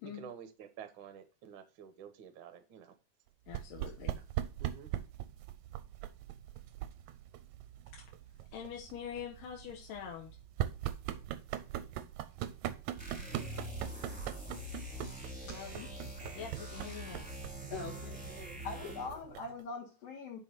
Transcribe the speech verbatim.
you can always get back on it and not feel guilty about it, you know. Absolutely. Mm-hmm. And Miss Miriam, how's your sound? Yes, we can hear you now. Oh. I was on. I was on stream.